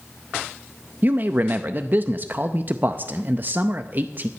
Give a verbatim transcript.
You may remember that business called me to Boston in the summer of eighteen